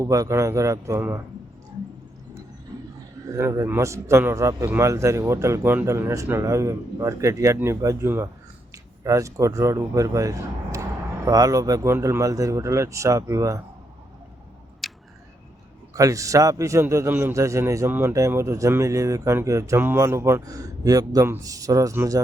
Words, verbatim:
ઊભા ઘણા ગ્રાહક તો આમાં ભાઈ મસ્તનો ટ્રાફિક માલધારી hotel Gondal national highway market યાર્ડની બાજુમાં રાજકોટ રોડ ઉપર ભાઈ. તો હાલો ભાઈ ગોંડલ માલધારી હોટલ જ ચા પીવા. ખાલી ચા પીશો ને તો તમને એમ થાય છે નહીં જમવાનો ટાઈમ હોય તો જમી લેવી, કારણ કે જમવાનું પણ એકદમ સરસ મજા